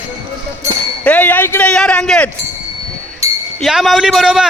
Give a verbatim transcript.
हे या इकडे या रांगेत, या माऊली बरोबर.